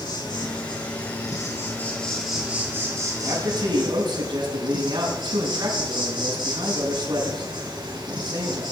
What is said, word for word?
After tea, Oak suggested leaving out two intractable animals behind other sledges. At the same time,